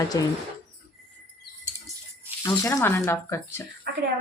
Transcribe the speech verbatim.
చేయండి. ఓకేనా, one and half cuts అక్కడ